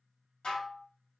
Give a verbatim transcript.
(no speech)